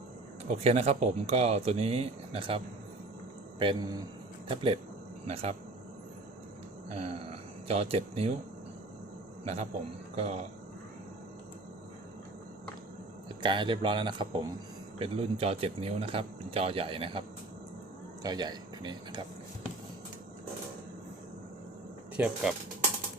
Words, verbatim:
โอเคนะครับผมก็ตัวนี้นะครับเป็นแท็บเล็ตนะครับจอเจ็ดนิ้วนะครับผมก็จัดการเรียบร้อยแล้วนะครับผมเป็นรุ่นจอเจ็ดนิ้วนะครับเป็นจอใหญ่นะครับจอใหญ่ตัวนี้นะครับเทียบกับ